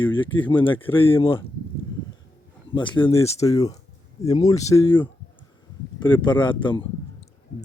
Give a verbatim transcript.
яких ми накриємо маслянистою емульсією, препаратом